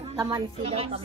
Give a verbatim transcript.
Tamansi daw kami.